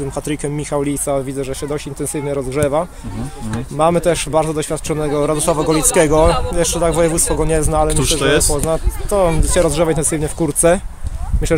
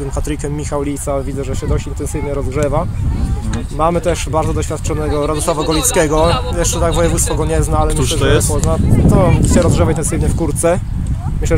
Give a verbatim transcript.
Tym hat-trickiem Michał Lica, widzę, że się dość intensywnie rozgrzewa. Mamy też bardzo doświadczonego Radosława Golickiego. Jeszcze tak województwo go nie zna, ale Któż myślę, to że jest? Pozna. To się rozgrzewa intensywnie w kurce. Myślę,